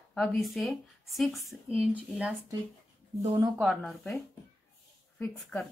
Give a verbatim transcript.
अब इसे six inch elastic दोनों कॉर्नर पे फिक्स कर